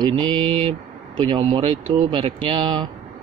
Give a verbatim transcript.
Ini punya umur itu mereknya